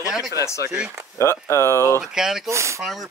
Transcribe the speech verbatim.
Looking for that sucker. Uh-oh. Mechanical, primer